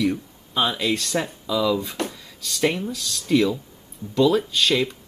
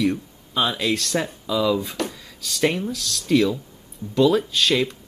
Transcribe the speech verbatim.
you on a set of stainless steel bullet-shaped